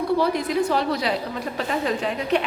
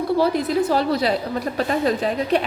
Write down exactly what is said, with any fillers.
को बहुत easily solve हो जाएगा, मतलब पता चल जाएगा कि